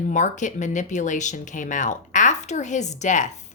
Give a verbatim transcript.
market manipulation came out. After his death,